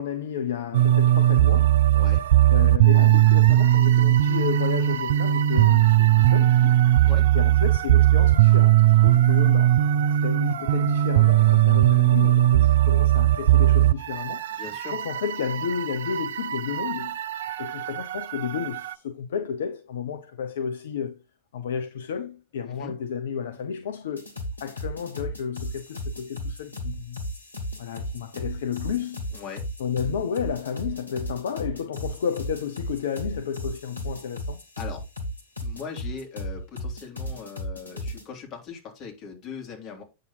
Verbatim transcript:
mon ami euh, il y a peut-être trois quatre mois. Ouais. Euh, mais là, depuis récemment, quand j'ai fait mon petit euh, voyage au Vietnam, j'étais en tout seul. Ouais. Et en fait, c'est une expérience différente. Je trouve que bah, je t'amuse peut-être différemment que quand tu es avec un ami, donc tu commences à apprécier les choses différemment. Bien sûr. Je pense qu'en fait, il y a deux, il y a deux équipes, il y a deux mondes. Et concrètement, je pense que les deux se complètent peut-être. À un moment, tu peux passer aussi euh, un voyage tout seul, et à un moment avec des amis ou à la famille. Je pense que actuellement, je dirais que ce serait plus le côté tout seul qui, voilà, qui m'intéresserait le plus. Ouais. Honnêtement, ouais, la famille, ça peut être sympa. Et toi, t'en penses quoi? Peut-être aussi côté ami, ça peut être aussi un point intéressant. Alors, moi, j'ai euh, potentiellement, euh, je, quand je suis parti, je suis parti avec deux amis à moi.